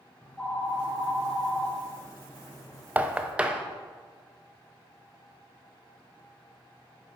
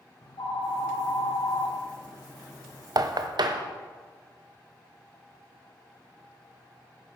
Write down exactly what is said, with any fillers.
(no speech)